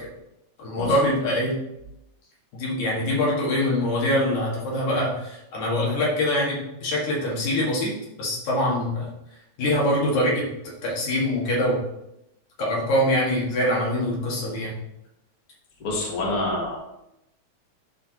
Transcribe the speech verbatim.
الموضوع بيبقى ايه، دي يعني دي برضو ايه من المواضيع اللي هتاخدها بقى. انا بقولها لك كده يعني بشكل تمثيلي بسيط، بس طبعا ليها برضو طريقة تقسيم وكده، كأرقام يعني زي العناوين والقصة دي يعني. بص هو انا